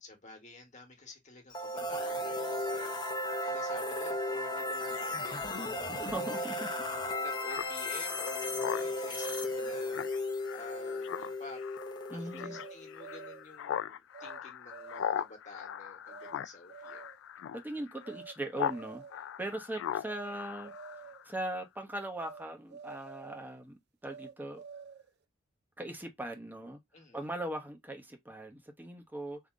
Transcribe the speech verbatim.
Sabagay ang dami kasi talagang kabataan ngayon parang sinasabi nila corny daw ang ng O P M or kaya sabi nila ah, K-pop. Ikaw sa tingin mo ganun yung thinking ng mga kabataan ngayon pagdating sa O P M? Sa tingin ko to each their own, no? Pero sa sa sa pangkalawakang um, tawag dito kaisipan, no? Mhm. Pag malawakang kaisipan, sa tingin ko